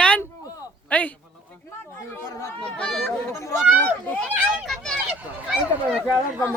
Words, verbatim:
Yan? Ay.